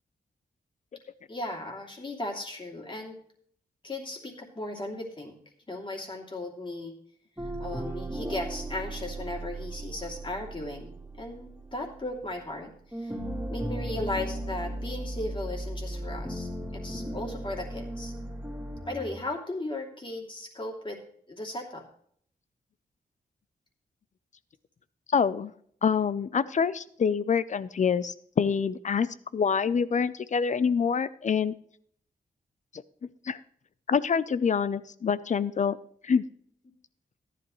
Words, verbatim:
Yeah, actually, that's true. And kids speak up more than we think. You know, my son told me um, he gets anxious whenever he sees us arguing, and that broke my heart. Made me realize that being civil isn't just for us, it's also for the kids. By the way, how do your kids cope with the setup? Oh, um, at first they were confused. They'd ask why we weren't together anymore, and I tried to be honest but gentle.